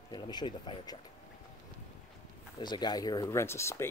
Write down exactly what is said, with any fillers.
Here, let me show you the fire truck. There's a guy here who rents a space.